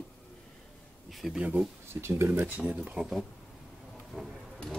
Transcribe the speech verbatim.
Il fait bien beau, c'est une belle matinée de printemps.